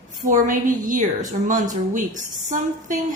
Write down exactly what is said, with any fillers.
for maybe years or months or weeks, something